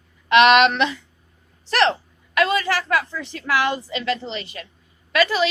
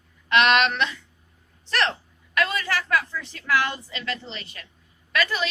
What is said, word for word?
Um, so, I want to talk about fursuit mouths and ventilation. Ventilation